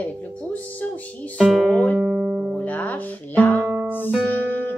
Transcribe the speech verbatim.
Avec le pouce aussi, sol, on relâche, la, si.